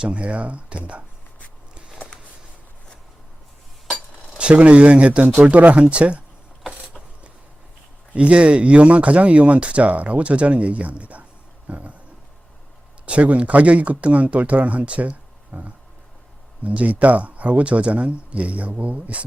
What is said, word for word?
정해야 된다. 최근에 유행했던 똘똘한 한 채, 이게 위험한, 가장 위험한 투자라고 저자는 얘기합니다. 어, 최근 가격이 급등한 똘똘한 한 채, 어, 문제 있다 하고 저자는 얘기하고 있습니다.